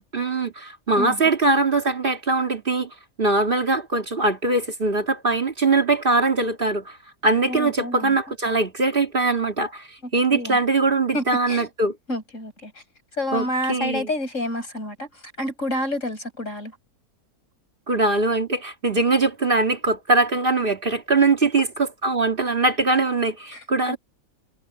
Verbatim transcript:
హ్మ్. మా హ్మ్. సైడ్ కారం దోస అంటే ఎట్లా ఉండిద్ది? నార్మల్‌గా కొంచెం అట్టు వేసేసిన తర్వాత పైన చిన్నులపై కారం జల్లుతారు. అందుకే నువ్వు ఓహో! చెప్పగానే నాకు చాలా ఎక్సైట్ అయిపోయాననమాట. ఏంది ఓకే. ఇట్లాంటిది గూడా ఉండిద్దా అన్నట్టు. ఓకే. ఓకే. సో, మా ఓకే. సైడయితే ఇది ఫేమస్ అనమాట. అండ్ కుడాలు తెలుసా? కుడాలు? కుడాలు అంటే నిజంగా చెప్తున్నా అన్ని కొత్త రకంగా నువ్వు ఎక్కడెక్కడి నుంచి తీసుకొస్తున్నావు వంటలు అన్నట్టుగానే ఉన్నాయి. కుడాలు